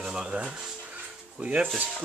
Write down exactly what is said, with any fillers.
like that. Well, you have this